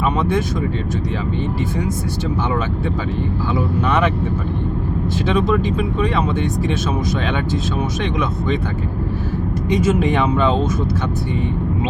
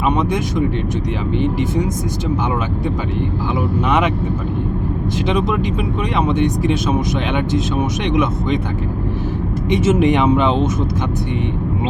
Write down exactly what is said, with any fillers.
আমাদের শরীরের যদি আমি ডিফেন্স সিস্টেম ভালো রাখতে পারি, ভালো না রাখতে পারি, সেটার উপরে ডিপেন্ড করেই আমাদের স্কিনের সমস্যা, অ্যালার্জির সমস্যা এগুলো হয়ে থাকে। এই জন্যই আমরা ঔষধ খাচ্ছি,